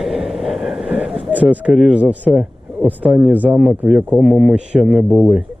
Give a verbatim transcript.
Це, скоріш за все, останній замок, в якому ми ще не були.